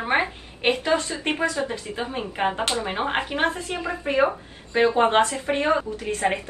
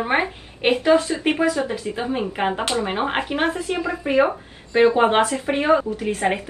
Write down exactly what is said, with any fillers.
normal. Estos tipos de suétercitos me encantan, por lo menos aquí no hace siempre frío, pero cuando hace frío utilizar estos